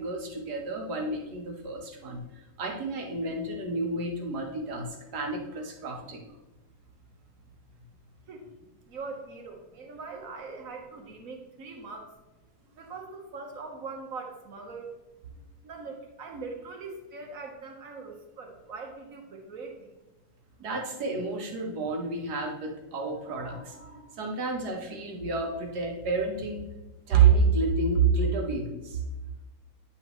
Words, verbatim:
fingers together while making the first one. I think I invented a new way to multitask, panic plus crafting. Your hero. Meanwhile, I had to remake three mugs because the first of one got smuggled. The lit- I literally stared at them and whispered, "Why did you betray me?" That's the emotional bond we have with our products. Sometimes I feel we are pretend parenting tiny glitting glitter babies.